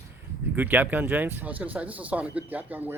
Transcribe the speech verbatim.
Good gap gun, James? I was going to say, this is a sign of good gap gun where